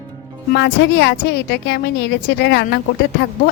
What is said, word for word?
মাঝারি আছে এটাকে আমি নেড়ে চেড়ে রান্না করতে থাকবো